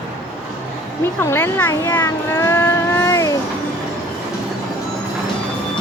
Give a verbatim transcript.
มีของเล่นหลายอย่างเลย